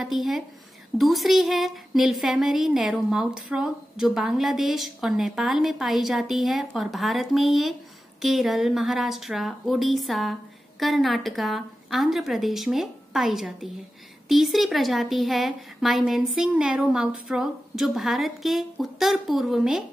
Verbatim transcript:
आती है। दूसरी है नीलफेमरी नैरो माउथ फ्रॉग, जो बांग्लादेश और नेपाल में पाई जाती है और भारत में ये केरल, महाराष्ट्र, ओडिशा, कर्नाटका, आंध्र प्रदेश में पाई जाती है। तीसरी प्रजाति है माइमेंसिंग नैरो माउथ फ्रॉग, जो भारत के उत्तर पूर्व में